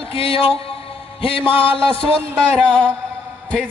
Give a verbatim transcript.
हिमाल सुंदर